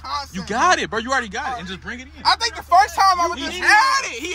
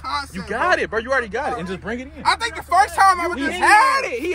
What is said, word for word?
concept. You got bro. it, bro. You already got it. And just bring it in. I think the first time I was just had it. He